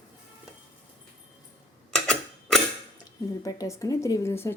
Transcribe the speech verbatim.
whistle పెట్టేసుకుని three whistles